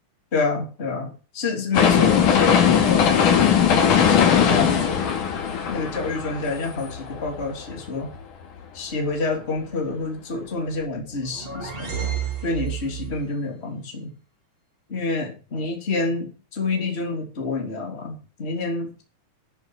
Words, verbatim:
对啊，对啊，是是没错。这个教育专家，像好几个报告写说，写回家的功课或者做做那些晚自习什么的，对你的学习根本就没有帮助，因为你一天注意力就那么多，你知道吗？你一天